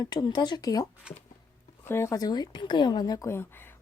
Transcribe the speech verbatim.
좀 짜줄게요. 그래가지고 휘핑크림을 만들 거예요.